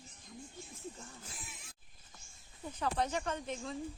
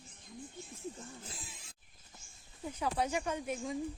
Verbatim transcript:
সকাল সকাল বেগুন